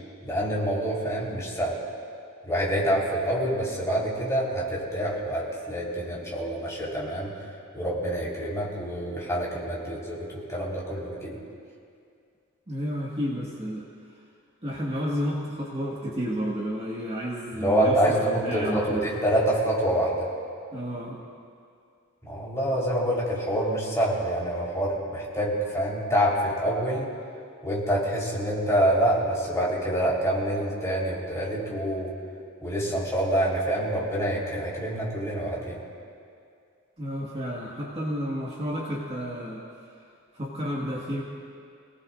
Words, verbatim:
لأن الموضوع فاهم مش سهل، الواحد هيتعب في الأول بس بعد كده هترتاح وهتلاقي الدنيا إن شاء الله ماشية تمام، وربنا يكرمك وحالك المادي يتظبط والكلام ده كله أكيد. ايوه اكيد، بس الواحد بيعوز ينط خطوات كتير برضه لو هي عايز لو أنت عايز يوصل تنط لحاجة عالية. خطوتين تلاتة في خطوة واحدة. اه. ما هو والله زي ما بقول لك الحوار مش سهل، يعني هو الحوار محتاج فاهم تعب في الأول، وأنت هتحس إن أنت لأ، بس بعد كده هتكمل تاني وتالت و... ولسه إن شاء الله يعني فاهم ربنا يكرم يكرمنا كلنا بعدين. اه فعلا، حتى المشروع ده كنت آه، بفكر ابدا فيه.